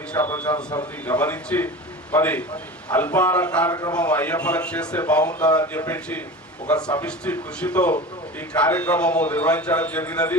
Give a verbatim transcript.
ప్రచార సమితి గమనించి మరి అల్పార కార్యక్రమం అయ్యప్పలకు చేస్తే బాగుంటుందని చెప్పేసి ఒక సమిష్టి కృషితో ఈ కార్యక్రమము నిర్వహించడం జరిగినది.